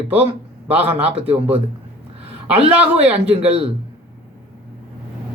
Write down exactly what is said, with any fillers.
இப்போ பாகம் நாற்பத்தி ஒன்பது. அல்லாஹுவை அஞ்சுங்கள்.